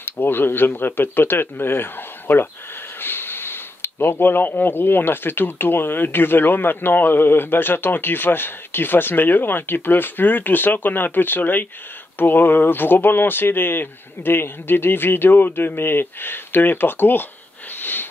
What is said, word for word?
Bon, je, je me répète peut-être, mais voilà. Donc voilà, en gros, on a fait tout le tour euh, du vélo. Maintenant, euh, bah, j'attends qu'il fasse, qu'il fasse meilleur, hein, qu'il pleuve plus, tout ça, qu'on ait un peu de soleil pour euh, vous rebalancer des, des, des, des vidéos de mes, de mes parcours.